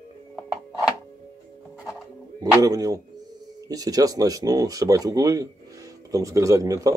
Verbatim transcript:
Выровнял. И сейчас начну сшибать углы, потом сгрызать металл.